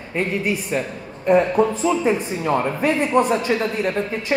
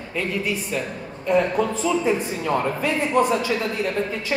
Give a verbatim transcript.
E gli disse, eh, consulta il Signore, vede cosa c'è da dire, perché c'è